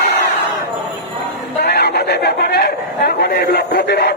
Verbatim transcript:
তাই আমাদের ব্যাপারে এখন এগুলো প্রতিরোধ